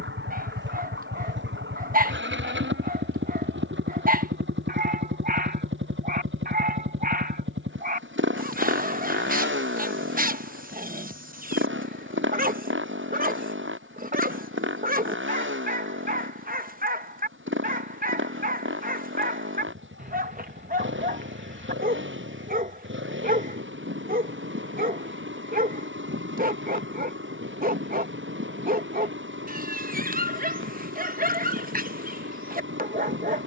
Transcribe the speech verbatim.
(no speech)